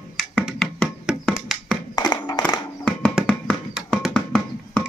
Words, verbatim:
(no speech)